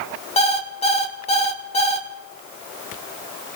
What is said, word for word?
(no speech)